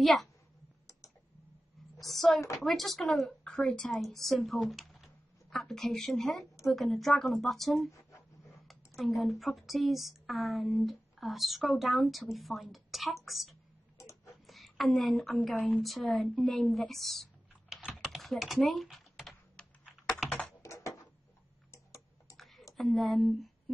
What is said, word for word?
yeah. So we're just going to create a simple application here. We're going to drag on a button and go into properties and uh, scroll down till we find text. And then I'm going to name this Clip Me. And then